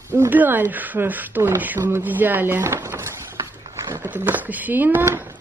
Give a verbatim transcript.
Дальше, что еще мы взяли? Так, это без кофеина.